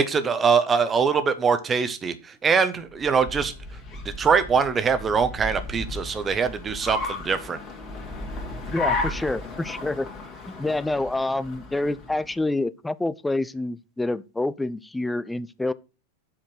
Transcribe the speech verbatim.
makes it a, a, a little bit more tasty. And, you know, just Detroit wanted to have their own kind of pizza, so they had to do something different. Yeah, for sure, for sure. Yeah, no, um, there is actually a couple places that have opened here in Philly